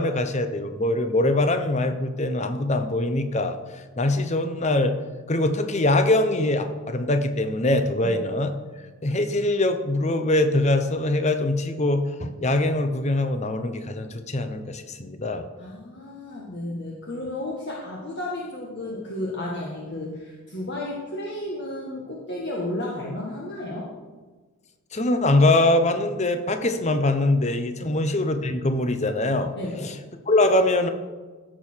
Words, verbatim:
가셔야 돼요. 뭐 모래바람이 많이 불 때는 아무것도 안 보이니까 날씨 좋은 날, 그리고 특히 야경이 아름답기 때문에 두바이는 해질녘 무렵에 들어가서 해가 좀 지고 야경을 구경하고 나오는 게 가장 좋지 않을까 싶습니다. 아 네네. 그러면 혹시 아부다비 쪽은 그 아니, 아니 그 두바이 프레임은 꼭대기에 올라갈 만하나요? 저는 안 가봤는데 밖에서만 봤는데 이 창문식으로 된 건물이잖아요. 네네. 올라가면